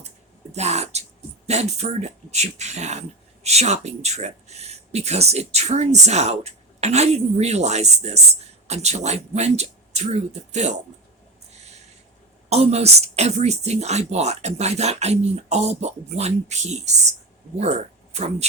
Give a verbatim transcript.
that Bedford, Japan shopping trip, because it turns out, and I didn't realize this until I went through the film, almost everything I bought, and by that I mean all but one piece, were from